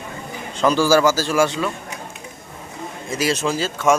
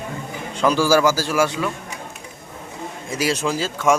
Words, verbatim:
সন্তোষদার পাতে চলে আসলো। এদিকে সঞ্জিত খাওয়া